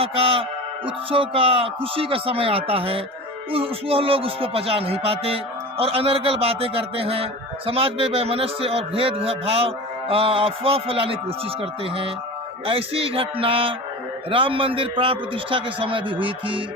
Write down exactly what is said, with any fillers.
का उत्सव का खुशी का समय आता है उस वो लोग उसको पचा नहीं पाते और अनर्गल बातें करते हैं, समाज में वैमनस्य और भेदभाव अफवाह फैलाने की कोशिश करते हैं। ऐसी घटना राम मंदिर प्राण प्रतिष्ठा के समय भी हुई थी।